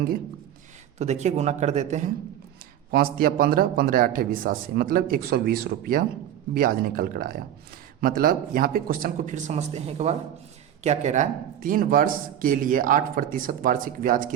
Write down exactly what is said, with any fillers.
तो देखिए गुना कर देते हैं, पाँच तिया पंद्रह, पंद्रह आठ बीस अस्सी, मतलब एक सौ बीस रुपया ब्याज निकल कर आया। मतलब यहाँ पे क्वेश्चन को फिर समझते हैं एक बार, क्या कह रहा है, तीन वर्ष के लिए आठ प्रतिशत वार्षिक ब्याज की